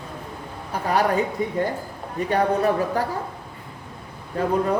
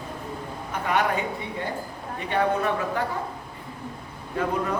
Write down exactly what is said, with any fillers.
आकार रहित, ठीक है। ये क्या बोल रहा है वृत्ताकार, क्या बोल रहा हो?